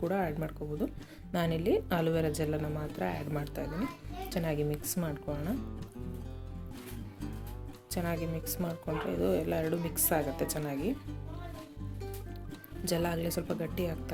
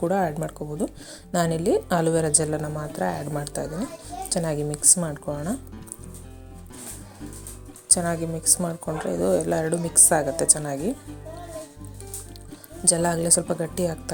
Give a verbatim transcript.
ಕೂಡ ಆ್ಯಡ್ ಮಾಡ್ಕೋಬೋದು. ನಾನಿಲ್ಲಿ ಆಲೂವೆರಾ ಜೆಲ್ಲನ್ನು ಮಾತ್ರ ಆ್ಯಡ್ ಮಾಡ್ತಾಯಿದ್ದೀನಿ. ಚೆನ್ನಾಗಿ ಮಿಕ್ಸ್ ಮಾಡ್ಕೊಳ್ಳೋಣ. ಚೆನ್ನಾಗಿ ಮಿಕ್ಸ್ ಮಾಡಿಕೊಂಡ್ರೆ ಇದು ಎಲ್ಲ ಎರಡು ಮಿಕ್ಸ್ ಆಗುತ್ತೆ ಚೆನ್ನಾಗಿ. ಜೆಲ್ಲ ಆಗಲೇ ಸ್ವಲ್ಪ ಗಟ್ಟಿ ಆಗ್ತಾ